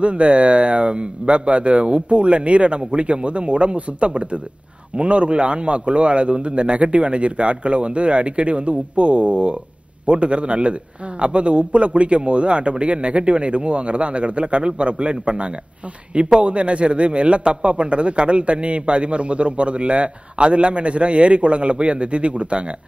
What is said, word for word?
இந்த அது உப்பு உள்ள நீரை நம்ம குளிக்கும் போது உடம்பு சுத்தப்படுத்துது. முன்னோர்கள் ஆன்மாக்களோ அல்லது வந்து இந்த நெகட்டிவ் எனர்ஜி இருக்க ஆட்களோ வந்து அடிக்கடி வந்து உப்பு போட்டுக்கிறது நல்லது. அப்ப இந்த உப்புல குளிக்கும் போது ஆட்டோமேட்டிக்கா நெகட்டிவ் எனர்ஜி ரிமூவ் ஆகுறதா அந்த இடத்துல கடல் பரப்புல பண்ணாங்க. இப்போ வந்து என்ன செய்யறது, எல்லாம் தப்பா பண்றது, கடல் தண்ணி இப்ப அதிகமா ரொம்ப தூரம் போறது இல்ல. அது இல்லாம என்ன செய்யறாங்க, ஏரி குளங்கள்ல போய் அந்த திதி கொடுத்தாங்க.